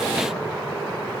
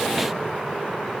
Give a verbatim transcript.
(no speech)